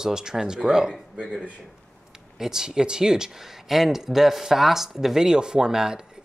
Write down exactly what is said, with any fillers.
those trends grow. Big, big addition. It's it's huge, and the fast the video format